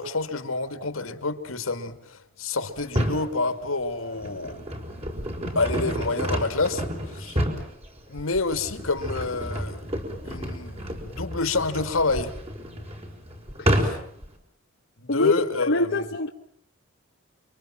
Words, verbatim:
Je pense que je me rendais compte à l'époque que ça me sortait du lot par rapport au... à l'élève moyen dans ma classe, mais aussi comme euh, une double charge de travail. De, euh,